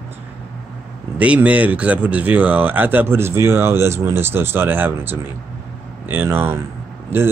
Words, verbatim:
They mad because I put this video out. After I put this video out, that's when this stuff started happening to me. And um